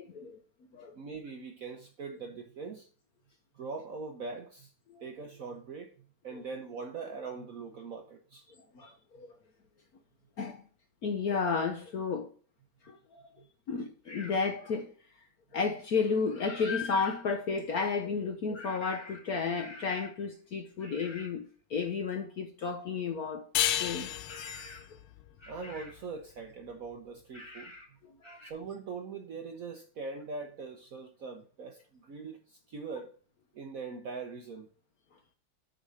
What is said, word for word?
Maybe we can split the difference, drop our bags, take a short break, and then wander around the local markets. Yeah, so that actually actually sounds perfect. I have been looking forward to try, trying to street food every everyone keeps talking about. So, I'm also excited about the street food. Someone told me there is a stand that uh, serves the best grilled skewer in the entire region.